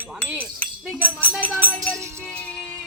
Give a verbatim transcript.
சுவாமி நீங்கள் மன்னை தான்